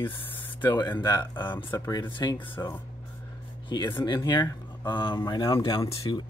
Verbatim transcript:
He's still in that um, separated tank, so he isn't in here. Um, right now I'm down to